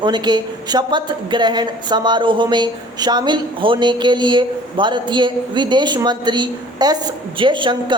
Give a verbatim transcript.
उनके शपथ ग्रहण समारोह में शामिल होने के लिए भारतीय विदेश मंत्री एस जयशंकर